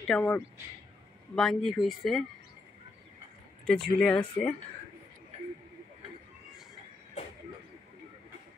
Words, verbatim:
এটা আমার বাঙ্গি হয়েছে, এটা ঝুলে আছে।